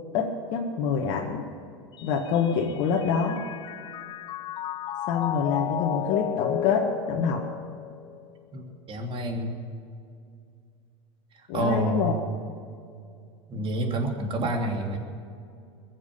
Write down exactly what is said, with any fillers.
ít nhất mười ảnh và câu chuyện của lớp đó. Xong rồi làm cho tôi một clip tổng kết năm học. Dạ man. Ồ. Vậy phải mất cỡ ba ngày lần này.